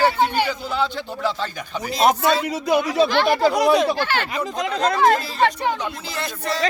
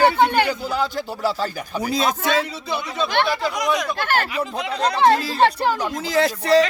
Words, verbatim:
উনি এসছে